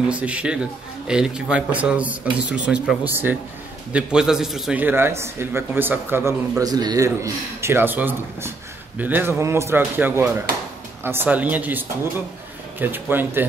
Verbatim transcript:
Quando você chega, é ele que vai passar as, as instruções para você. Depois das instruções gerais, ele vai conversar com cada aluno brasileiro e tirar suas dúvidas. Beleza? Vamos mostrar aqui agora a salinha de estudo, que é tipo a internet.